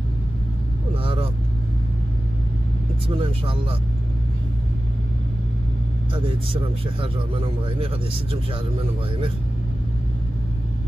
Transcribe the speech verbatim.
ونهار نتمنى ان شاء الله هذا يتسرم شي حاجه مانهم غاينيخ، هذا يسجم شي حاجه مانهم غاينيخ.